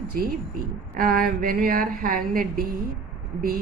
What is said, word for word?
G B. Uh, when we are having the D, D